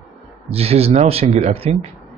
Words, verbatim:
This is now single acting.